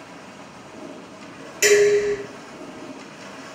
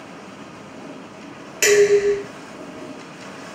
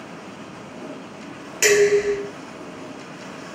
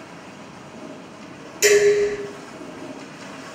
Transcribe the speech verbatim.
(no speech)